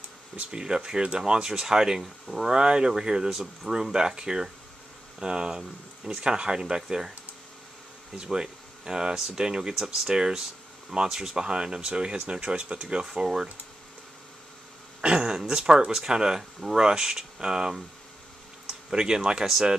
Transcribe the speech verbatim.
We speed it up here. The monster's hiding right over here. There's a room back here. Um, and he's kind of hiding back there. He's wait. Uh, so Daniel gets upstairs. Monster's behind him, so he has no choice but to go forward. This part was kind of rushed. Um, but again, like I said,